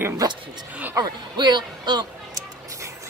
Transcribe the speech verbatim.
investments. All right, well, um,